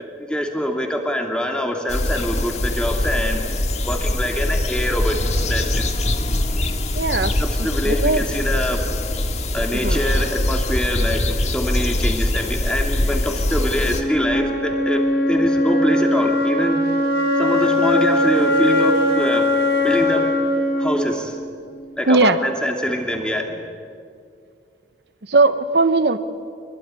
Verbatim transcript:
Just we wake up and run ourselves and we go to the jobs and working like an A I robot. That's it. Yeah, Up to the village, we can see the uh, nature, atmosphere, like so many changes. I mean, and when it comes to the village, city life, th- uh, there is no place at all. Even some of the small gaps, they are filling up, uh, building the houses, like yeah. apartments and selling them. Yeah. So for me, no.